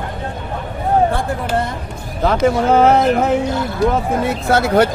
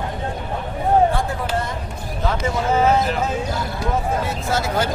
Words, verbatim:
তাতে মনে হয় ভাই দু তিন চারিক